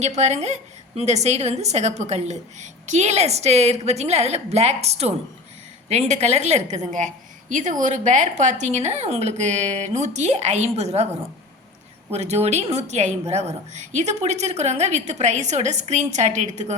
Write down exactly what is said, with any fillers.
இங்கே பாருங்கள், இந்த சைடு வந்து சிகப்பு கல், கீழே ஸ்டே இருக்குது பார்த்தீங்களா, அதில் பிளாக் ஸ்டோன் ரெண்டு கலரில் இருக்குதுங்க. இது ஒரு பேர் பார்த்தீங்கன்னா உங்களுக்கு நூற்றி ஐம்பது ரூபா வரும், ஒரு ஜோடி நூற்றி ஐம்பது ரூபா வரும். இது பிடிச்சிருக்கிறவங்க வித் ப்ரைஸோட ஸ்க்ரீன்ஷாட் எடுத்துக்கோங்க.